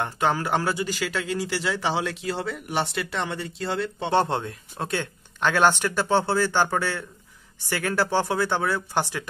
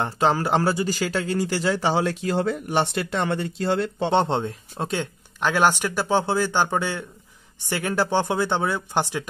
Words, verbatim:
তো আমরা আমরা যদি সেটাকে নিতে যাই তাহলে কি হবে, লাস্টেরটা আমাদের কি হবে, পপ হবে। ওকে, আগে লাস্টেরটা পপ হবে, তারপরে সেকেন্ডটা পপ হবে, তারপরে ফার্স্টেরটা।